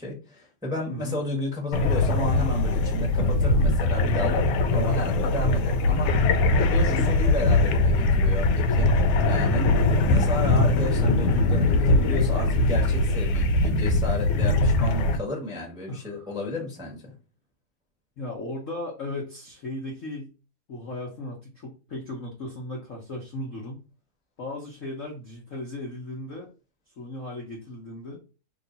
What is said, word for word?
şey. Ve ben mesela o duyguyu kapatabiliyorsam o an hemen böyle içimde kapatırım mesela. Bir daha normal hayatımda devam ederim. Ama bu soruyu beraberinde getiriyor. Peki yani mesela arkadaşlar duygularını kapatabiliyorsa artık gerçek sevgi, bir cesaret veya pişmanlık kalır mı yani? Böyle bir şey olabilir mi sence? Ya orada evet şeydeki bu hayatın artık çok pek çok noktasında karşılaştığımız durum. Bazı şeyler dijitalize edildiğinde, suni hale getirildiğinde